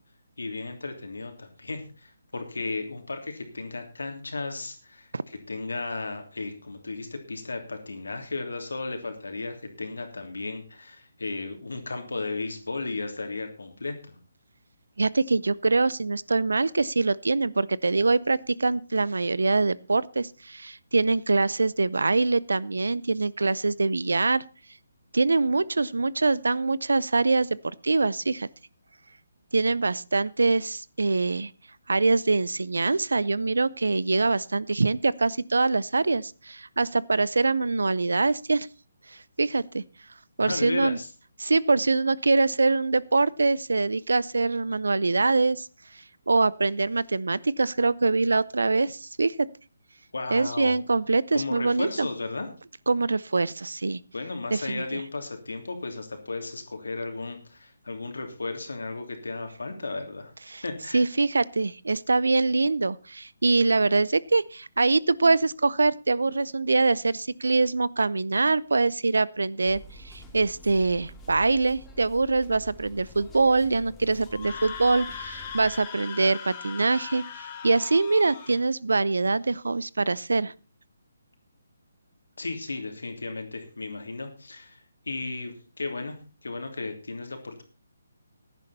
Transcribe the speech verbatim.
y bien entretenido también, porque un parque que tenga canchas, que tenga, eh, como tú dijiste, pista de patinaje, ¿verdad? Solo le faltaría que tenga también eh, un campo de béisbol y ya estaría completo. Fíjate que yo creo, si no estoy mal, que sí lo tienen, porque te digo, ahí practican la mayoría de deportes. Tienen clases de baile también, tienen clases de billar, tienen muchos, muchas, dan muchas áreas deportivas, fíjate. Tienen bastantes eh, áreas de enseñanza. Yo miro que llega bastante gente a casi todas las áreas, hasta para hacer manualidades tienen, fíjate. Por Ah, de si uno, veras. sí, por si uno no quiere hacer un deporte, se dedica a hacer manualidades o aprender matemáticas, creo que vi la otra vez, fíjate. Es bien Wow. completo, es Como muy bonito. refuerzos, ¿verdad? Como refuerzo, sí, Bueno, más allá de un definitivamente. pasatiempo, pues hasta puedes escoger algún, algún refuerzo en algo que te haga falta, ¿verdad? Sí, fíjate, está bien lindo. Y la verdad es de que ahí tú puedes escoger, te aburres un día de hacer ciclismo, caminar, puedes ir a aprender este baile, te aburres, vas a aprender fútbol, ya no quieres aprender fútbol, vas a aprender patinaje. Y así, mira, tienes variedad de hobbies para hacer. Sí, sí, definitivamente, me imagino. Y qué bueno, qué bueno que tienes la oportunidad